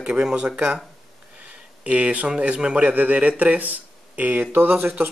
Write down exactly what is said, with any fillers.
que vemos acá eh, son, es memoria D D R tres. Eh, todos estos